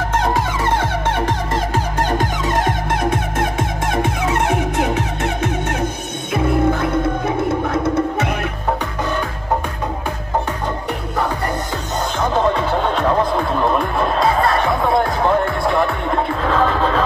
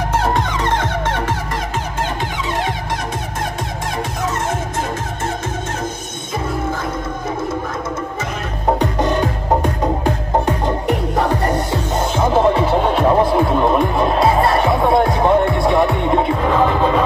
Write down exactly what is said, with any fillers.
शांत आवाज में तुम लोगों ने शांत आवाज की बात है जिसके आदमी